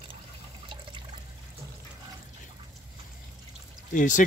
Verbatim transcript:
Et c'est